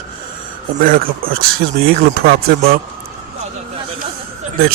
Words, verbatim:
America, excuse me, England propped them up. They